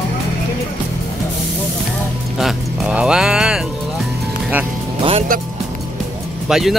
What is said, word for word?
Ah, Pawawan. Ah, mantap. Baju na